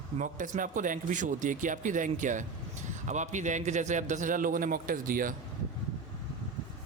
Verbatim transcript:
Mock test में आपको rank भी शो होती है कि आपकी रैंक क्या है। अब आपकी रैंक जैसे अब दस हज़ार लोगों ने मॉक टेस्ट दिया